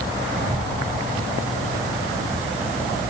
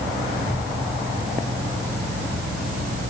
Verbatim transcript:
(no speech)